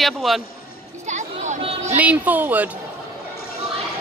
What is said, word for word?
The other one. Lean forward.